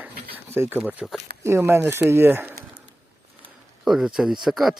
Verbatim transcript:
цей кабачок. І в мене ще є, теж це від сакат,